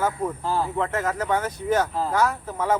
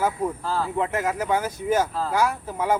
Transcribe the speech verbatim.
phone मी गोट्या घातल्या पाहिजे शिव्या का तर मला